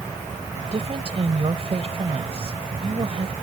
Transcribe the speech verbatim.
Different in your faithfulness, you will have